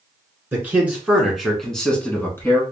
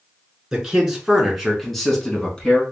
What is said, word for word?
The kids' furniture consisted of a pair